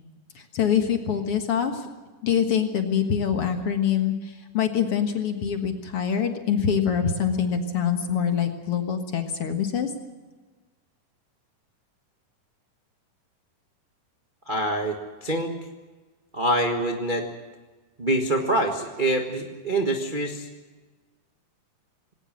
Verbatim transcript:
So if we pull this off, do you think the B P O acronym might eventually be retired in favor of something that sounds more like global tech services? I think I would not be surprised if the industries